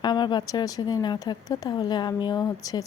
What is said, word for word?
আমার বাচ্চারা যদি না থাকতো তাহলে আমিও হচ্ছে